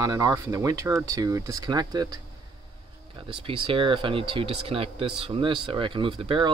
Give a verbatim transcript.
on and off in the winter to disconnect it. Got this piece here if I need to disconnect this from this, that way I can move the barrel.